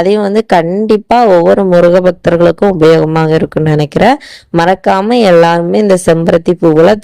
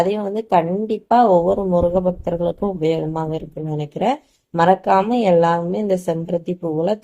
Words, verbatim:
அதையும் வந்து கண்டிப்பாக ஒவ்வொரு முருக பக்தர்களுக்கும் உபயோகமாக இருக்குன்னு நினைக்கிறேன். மறக்காமல் எல்லாருமே இந்த செம்பருத்தி பூவில்